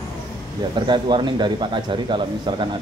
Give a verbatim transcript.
Ya, terkait warning dari Pak Kajari kalau misalkan ada